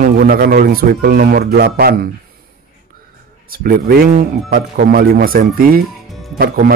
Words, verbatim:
menggunakan rolling swivel nomor delapan, split ring empat koma lima sentimeter, empat koma